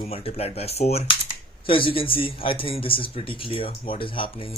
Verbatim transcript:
multiplied by four. So as you can see, I think this is pretty clear what is happening.